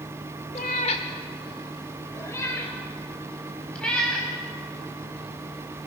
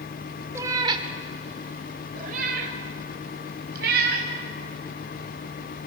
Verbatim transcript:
(no speech)